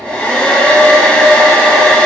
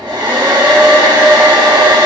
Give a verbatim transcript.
(no speech)